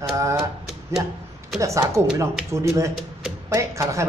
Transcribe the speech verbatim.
เนี่ยเขาเรียกสากุ้งพี่น้องสูตรดีเลยเป๊ะขาดใคร